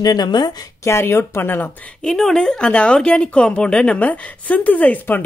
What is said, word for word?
நம்ம carry out பண்ணலாம். இன்னொன்று அந்த ஆர்கானிக் காம்பவுண்டை நம்ம சிந்தசைஸ் பண்ணுறோம்.